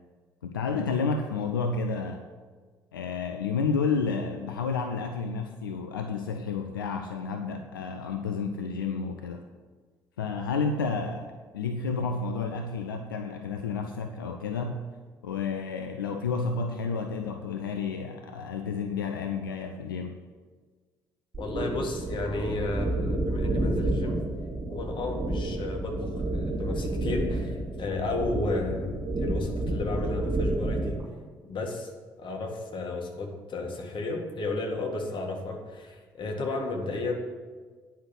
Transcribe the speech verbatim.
كنت عايز اكلمك في موضوع كده. آه، اليومين دول آه، بحاول اعمل اكل لنفسي واكل صحي وبتاع عشان ابدا آه، انتظم في الجيم وكده. فهل انت ليك خبرة في موضوع الاكل ده؟ بتعمل اكلات لنفسك او كده؟ ولو في وصفات حلوة تقدر تقولها لي آه، التزم بيها الايام الجاية في الجيم. والله بص يعني آه، بما اني بنزل الجيم، وانا اه مش آه، بطبخ آه، لنفسي كتير، آه، او آه، الوصفات اللي بعملها ما فيهاش فرايتي. بس اعرف آه، وصفات آه، صحيه، هي قليله اه بس اعرفها. آه، طبعا مبدئيا